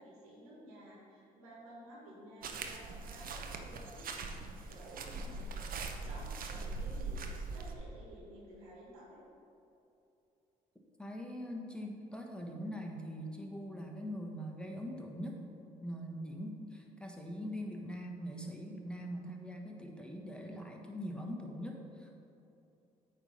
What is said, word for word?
nghệ sĩ nước nhà và văn hóa Việt Nam qua quảng cáo tư vấn chỗ mình chọn là một cái điều rất là để niềm niềm tự hào dân tộc ấy. Thấy Chi tới thời điểm này thì Chibu là cái người mà gây ấn tượng nhất, là diễn ca sĩ diễn viên Việt Nam, nghệ sĩ Việt Nam mà tham gia cái tỷ tỷ để lại cái nhiều ấn tượng nhất.